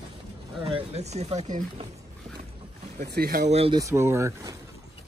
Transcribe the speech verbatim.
All right, let's see if I can, let's see how well this will work.